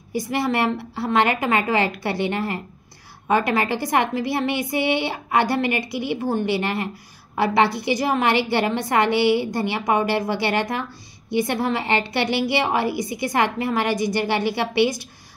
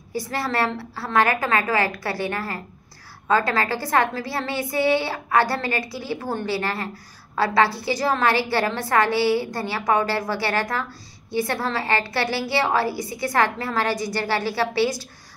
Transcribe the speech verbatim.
इसमें हमें हम, हमारा टमाटो ऐड कर लेना है और टमाटो के साथ में भी हमें इसे आधा मिनट के लिए भून लेना है। और बाकी के जो हमारे गरम मसाले, धनिया पाउडर वगैरह था, ये सब हम ऐड कर लेंगे और इसी के साथ में हमारा जिंजर गार्लिक का पेस्ट